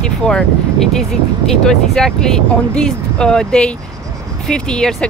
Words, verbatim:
before. It is it was exactly on this uh, day fifty years ago.